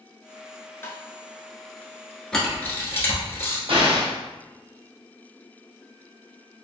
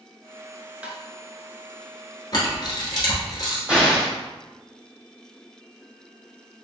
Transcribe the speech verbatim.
(no speech)